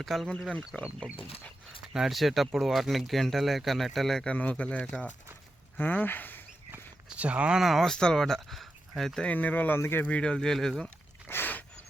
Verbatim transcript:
కాలుకుంటాడు వెనకాల నడిచేటప్పుడు వాటిని గెంటలేక నెట్టలేక నూకలేక చాలా అవస్థలు పడ్డా. అయితే ఇన్ని రోజులు అందుకే వీడియోలు చేయలేదు.